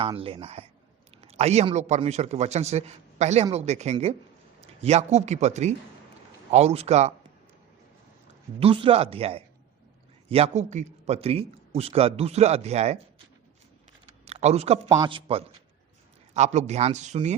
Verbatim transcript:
जान लेना है। आइए हम लोग परमेश्वर के वचन से पहले हम लोग देखेंगे याकूब की पत्री और उसका दूसरा अध्याय, याकूब की पत्री उसका दूसरा अध्याय और उसका पांच पद। आप लोग ध्यान से सुनिए।